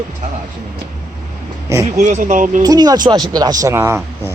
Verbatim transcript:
잘 아시는 거. 예. 우리 고여서 나오면 투닝할 줄 아실 거 아시잖아. 예.